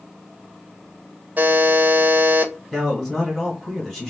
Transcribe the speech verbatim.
Now, it was not at all queer that she